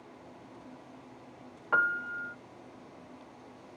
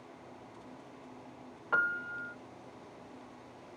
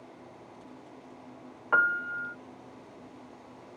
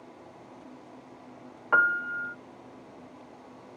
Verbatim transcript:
(no speech)